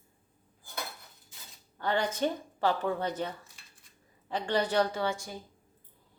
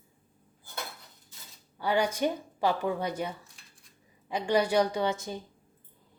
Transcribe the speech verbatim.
আর আছে পাঁপড় ভাজা, এক গ্লাস জল তো আছে।